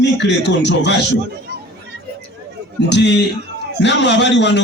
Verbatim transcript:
Uniquely controversial. Nti namu abali wano